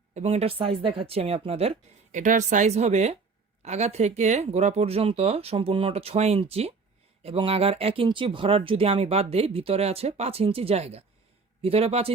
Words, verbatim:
এবং এটার সাইজ দেখাচ্ছি আমি আপনাদের। এটার সাইজ হবে আগা থেকে গোড়া পর্যন্ত সম্পূর্ণটা ছয় ইঞ্চি এবং আগার এক ইঞ্চি ভরাট যদি আমি বাদ দিই ভিতরে আছে পাঁচ ইঞ্চি জায়গা, ভিতরে পাঁচ